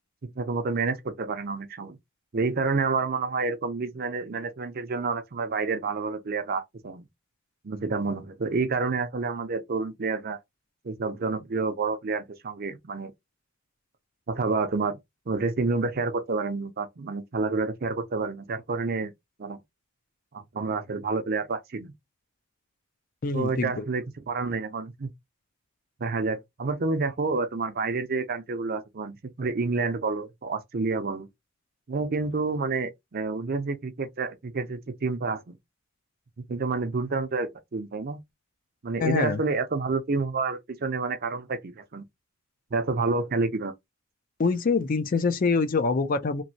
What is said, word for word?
ঠিকঠাক মতো ম্যানেজ করতে পারে না অনেক সময়। তো এই কারণে আমার মনে হয় এরকম মিস ম্যানেজমেন্টের জন্য অনেক সময় বাইরের ভালো ভালো প্লেয়াররা আসতে চায় না। আমার যেটা মনে হয়, তো এই কারণে আসলে আমাদের তরুণ প্লেয়াররা এইসব জনপ্রিয় বড় প্লেয়ারদের সঙ্গে মানে অথবা তোমার ড্রেসিং রুমটা শেয়ার করতে পারেন না, বা মানে খেলাধুলাটা শেয়ার করতে পারেন না, যার কারণে তারা আমরা আসলে ভালো প্লেয়ার পাচ্ছি না। হম তো হম, এটা ঠিক আসলে বলছো। কিছু করার নেই এখন। দেখা যাক। আবার তুমি দেখো, তোমার বাইরের যে কান্ট্রি গুলো আছে, তোমার বিশেষ করে ইংল্যান্ড বলো, অস্ট্রেলিয়া বলো, ওরা কিন্তু মানে আহ, ওদের যে ক্রিকেট ক্রিকেটের যে টিমটা আছে, কিন্তু মানে দুর্দান্ত একটা টিম, তাই না? মানে হ্যাঁ এদের হ্যাঁ, আসলে এত ভালো টিম হওয়ার পিছনে মানে কারণটা কি এখন? এরা এত ভালো খেলে কিভাবে? ওই যে দিন শেষে সেই ওই যে অবকাঠামো